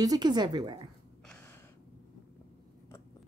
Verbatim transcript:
Music is everywhere.